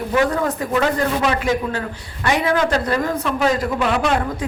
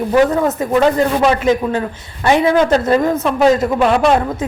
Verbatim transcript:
భోజన వస్తు కూడా జరుగుబాటు లేకుండాను. అయినను అతడు ద్రవ్యం సంపాదించుటకు బాబా అనుమతి